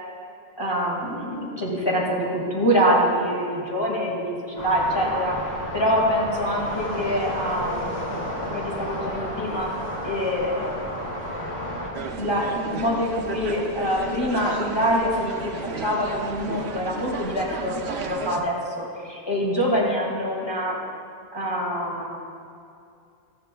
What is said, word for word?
ehm, c'è differenza di cultura, di religione, di società, eccetera, però penso anche che, um, come ti stavo dicendo prima, eh, la, il modo in cui uh, prima l'Italia si interfacciava con il mondo era molto diverso da come lo fa adesso, e i giovani hanno una... Uh,